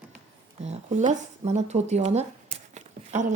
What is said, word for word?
Xullas, mana to'tiyoni